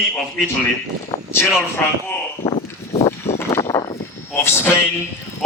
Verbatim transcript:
of Italy, General Franco of Spain,